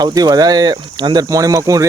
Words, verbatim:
સૌથી વધારે અંદર પાણીમાં કોણ